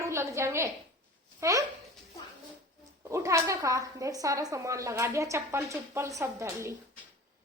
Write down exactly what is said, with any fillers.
लग जाएंगे हैं। उठा के खा, देख सारा सामान लगा दिया, चप्पल चुप्पल सब धर ली।